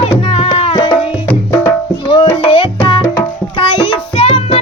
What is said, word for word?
(no speech)